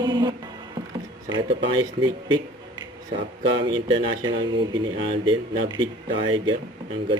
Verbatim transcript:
So ito pa nga sneak peek sa upcoming international movie ni Alden na Big Tiger. Ang